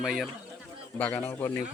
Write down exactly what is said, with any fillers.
মাইয়ার বাগানের উপর নির্ভর